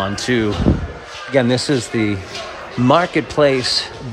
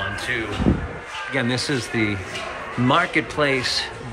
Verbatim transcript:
On to, again, this is the Marketplace